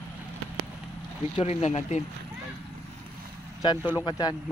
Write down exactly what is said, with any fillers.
Picturein na natin. Chan, tulong ka Chan.